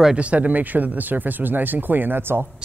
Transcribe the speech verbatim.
I just had to make sure that the surface was nice and clean, that's all.